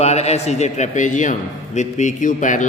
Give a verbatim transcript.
are S is a trapezium with P Q parallel